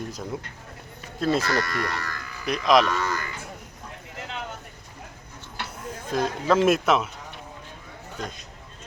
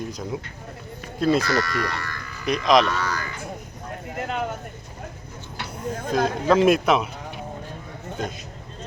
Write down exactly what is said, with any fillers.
ਸਾਨੂੰ ਕਿੰਨੀ ਸੁਨੱਖੀ ਆ ਤੇ ਆ ਲੈ ਤੇ ਲੰਮੀ ਤਾਂ ਤੇ